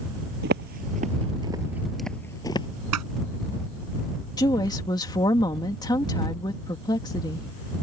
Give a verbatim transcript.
Joyce was for a moment tongue-tied with perplexity.